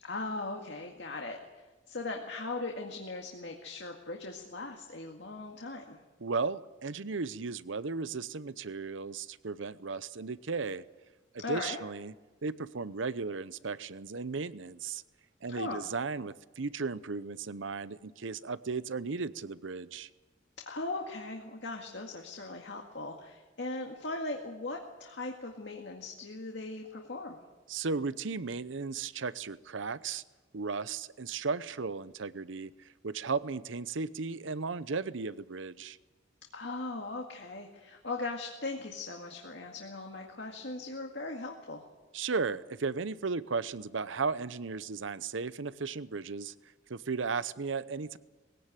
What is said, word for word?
Oh, okay, got it. So then, how do engineers make sure bridges last a long time? Well, engineers use weather resistant materials to prevent rust and decay. All right. Additionally, they perform regular inspections and maintenance, and they Oh. design with future improvements in mind in case updates are needed to the bridge. Oh, okay. Well, gosh, those are certainly helpful. And finally, what type of maintenance do they perform? So, routine maintenance checks for cracks, rust, and structural integrity, which help maintain safety and longevity of the bridge. Oh, okay. Well, gosh, thank you so much for answering all my questions. You were very helpful. Sure, if you have any further questions about how engineers design safe and efficient bridges, feel free to ask me at any time.